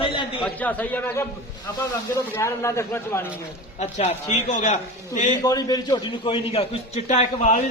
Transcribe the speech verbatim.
ਬੱਚਾ ਸਹੀ ਹੈ ਮੈਂ ਕਿਹਾ ਆਪਾਂ ਰੰਗੇ ਤੋਂ ਬਗੈਰ ਅੱਲਾ ਦੇ ਫੁੱਟ ਚਵਾਣੀ ਹੈ। ਅੱਛਾ ਠੀਕ ਹੋ ਗਿਆ ਤੇ ਕੋਈ ਮੇਰੀ ਝੋਟੀ ਨੂੰ ਕੋਈ ਨਹੀਂ ਗਾ ਕੋਈ ਚਿੱਟਾ ਇੱਕ ਵਾਲ